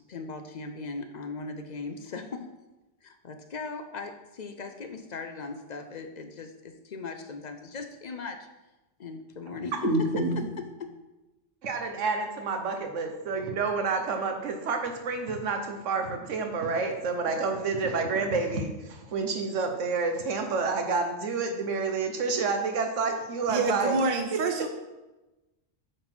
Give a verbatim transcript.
pinball champion on one of the games, so let's go. I see you guys get me started on stuff. It, it just, it's too much sometimes. It's just too much. And good morning. I got it added to my bucket list, so you know when I come up, because Tarpon Springs is not too far from Tampa, right? So when I come visit my grandbaby, when she's up there in Tampa, I got to do it. Mary Lee and Tricia, I think I saw you. Yeah, good morning. First of